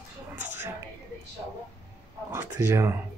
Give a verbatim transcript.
Muhteşem.